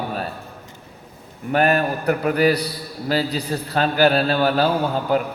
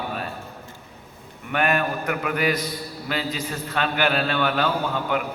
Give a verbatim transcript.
है। मैं उत्तर प्रदेश में जिस स्थान का रहने वाला हूँ वहाँ पर